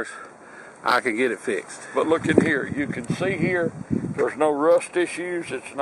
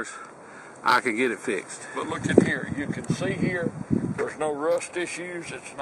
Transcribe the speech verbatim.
I can get it fixed. But look in here, you can see here, there's no rust issues. It's not